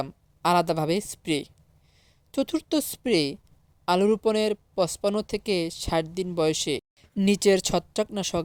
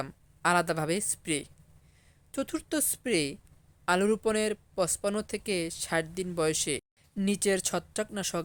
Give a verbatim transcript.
আলাদাভাবে স্প্রে। চতুর্থ স্প্রে, আলু রোপণের পঁচপান্ন থেকে ষাট দিন বয়সে নিচের ছত্রাকনাশক